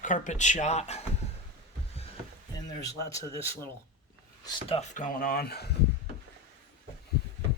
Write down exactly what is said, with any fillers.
carpet shot. And there's lots of this little stuff going on.